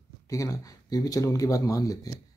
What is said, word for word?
ठीक है ना, फिर भी चलो उनकी बात मान लेते हैं।